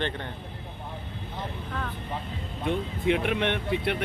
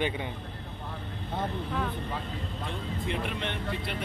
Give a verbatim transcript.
देख रहे हैं हाँ। जो थिएटर में पिक्चर